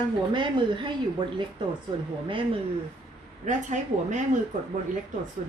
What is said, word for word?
หัวแม่มือให้อยู่บนอิเล็กโทรดส่วนหัวแม่มือและใช้หัวแม่มือกดบนอิเล็กโทรดส่วน